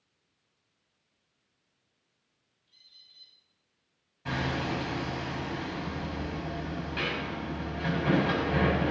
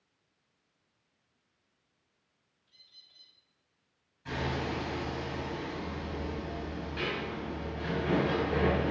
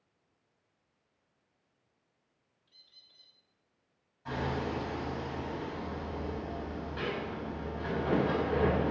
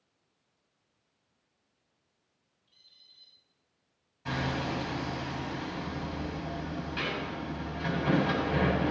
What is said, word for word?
(no speech)